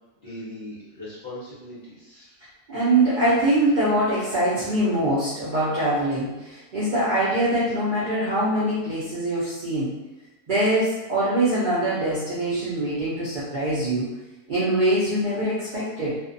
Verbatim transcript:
daily responsibilities. And I think that what excites me most about traveling is the idea that no matter how many places you've seen, there's always another destination waiting to surprise you in ways you never expected.